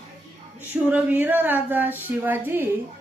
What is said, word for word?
शूरवीर राजा शिवाजी